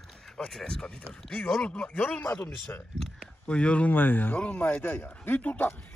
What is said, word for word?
Otur Esko bir dur. Bir yorulma, yorulmadın mı sen? O yorulmayı ya. Yorulmayı da ya. Bir dur da.